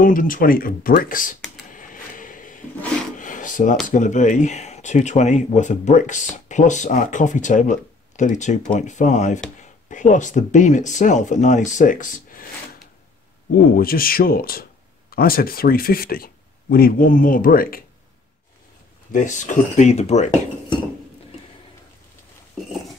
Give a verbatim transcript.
two hundred twenty of bricks. So that's going to be two hundred twenty worth of bricks plus our coffee table at thirty-two point five plus the beam itself at ninety-six. Ooh, we're just short. I said three hundred fifty. We need one more brick. This could be the brick.